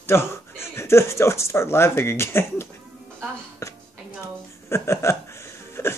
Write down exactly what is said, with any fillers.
Don't, don't start laughing again. Uh, I know.